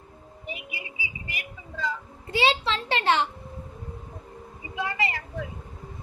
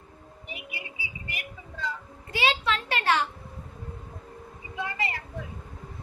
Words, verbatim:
Create பண்ணிட்டேன்டா.